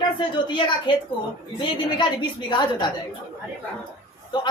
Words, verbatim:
से जोतिएगा खेत को एक दिन में क्या बीस बीघा जोता जाएगा।